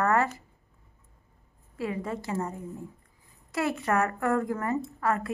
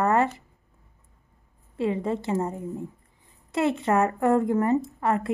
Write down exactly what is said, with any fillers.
Bir de kenar ilmeği. Tekrar örgümün arka